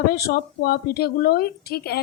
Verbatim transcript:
তবে সব পোয়া পিঠেগুলোই ঠিক এক